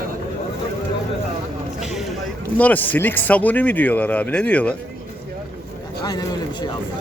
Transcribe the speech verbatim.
Bunlara silik sabuni mi diyorlar abi? Ne diyorlar? Aynen öyle bir şey abi.